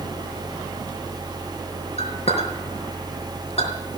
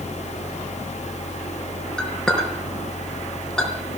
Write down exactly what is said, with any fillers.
(no speech)